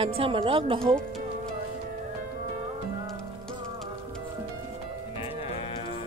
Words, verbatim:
Làm sao mà rớt được?